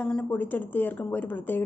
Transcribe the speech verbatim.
അങ്ങനെ പൊടിച്ചെടുത്ത് ചേർക്കുമ്പോൾ ഒരു പ്രത്യേക